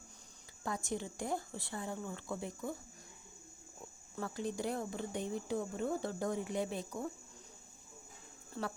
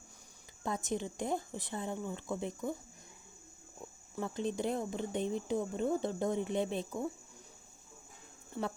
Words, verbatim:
ಪಾಚಿ ಇರುತ್ತೆ, ಹುಷಾರಾಗಿ ನೋಡ್ಕೋಬೇಕು. ಮಕ್ಕಳಿದ್ರೆ ಒಬ್ಬರು ದಯವಿಟ್ಟು ಒಬ್ಬರು ದೊಡ್ಡವರು ಇರಲೇಬೇಕು. ಮಕ್